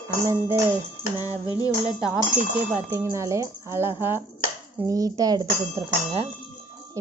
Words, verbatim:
நம்ம இந்த நான் வெளியே உள்ள டாப்பிக்கே பார்த்திங்கனாலே அழகாக நீட்டாக எடுத்து கொடுத்துருக்காங்க.